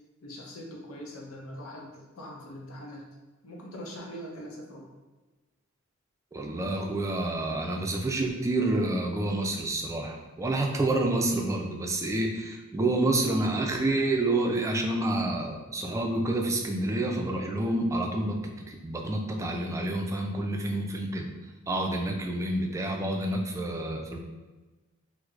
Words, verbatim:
اللي شخصيته كويسة بدل ما الواحد يتطعن في الامتحانات. ممكن ترشح لي مكان أسافره؟ والله يا اخويا، انا ما بسافرش كتير جوه مصر الصراحه، ولا حتى بره مصر برضه. بس ايه، جوه مصر انا اخري اللي هو ايه، عشان انا صحابي وكده في اسكندريه، فبروح لهم على طول، بتنطط بتنطط عليهم عليهم فاهم، كل فين وفين كده اقعد هناك يومين بتاع، بقعد هناك في في